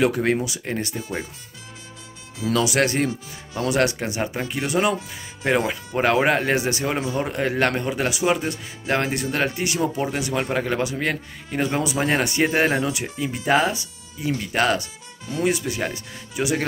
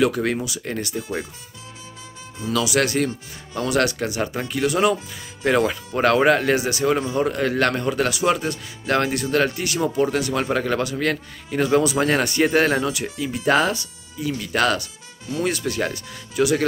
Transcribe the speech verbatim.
lo que vimos en este juego. No sé si vamos a descansar tranquilos o no, pero bueno, por ahora les deseo lo mejor, eh, la mejor de las suertes, la bendición del Altísimo, pórtense mal para que la pasen bien y nos vemos mañana, siete de la noche, invitadas, invitadas muy especiales. Yo sé que